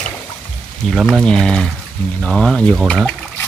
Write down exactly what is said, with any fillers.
Nhiều lắm đó nha. Đó, nó vô đó.